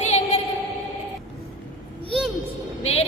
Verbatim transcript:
Inch. Very